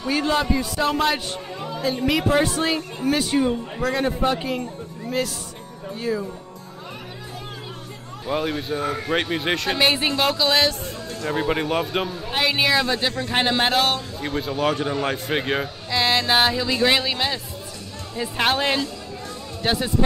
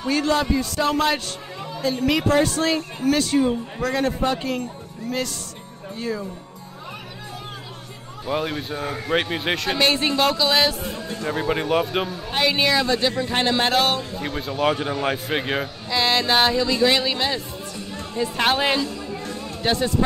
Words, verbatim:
We love you so much, and me personally, miss you. We're gonna fucking miss you. Well, he was a great musician. Amazing vocalist. Everybody loved him. Pioneer of a different kind of metal. He was a larger-than-life figure. And uh, he'll be greatly missed. His talent, just his